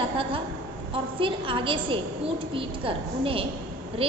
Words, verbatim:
जाता था और फिर आगे से कूट पीट कर उन्हें